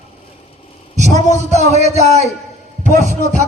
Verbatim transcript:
সমঝোতা হয়ে যায়, প্রশ্ন থাকে।